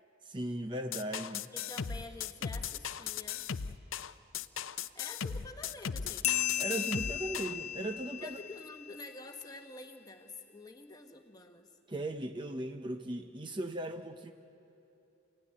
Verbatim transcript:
Sim, verdade. E também a gente assistia. Era tudo pra dar medo, gente. Era tudo pra dar medo. Era tudo pra Tanto que o nome do negócio é lendas. Lendas urbanas. Kelly, eu lembro que isso eu já era um pouquinho